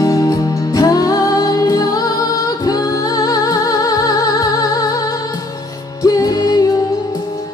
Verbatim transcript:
(no speech)